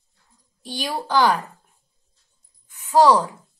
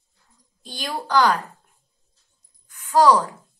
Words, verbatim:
you are. four.